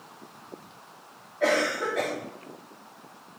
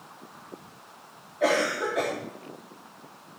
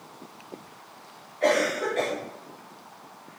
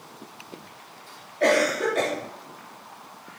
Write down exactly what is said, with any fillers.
(no speech)